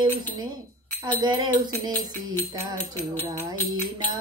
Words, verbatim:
उसने अगर उसने सीता चुराई ना